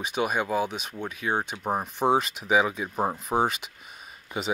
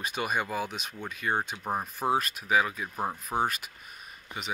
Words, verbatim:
We still have all this wood here to burn first. That'll get burnt first because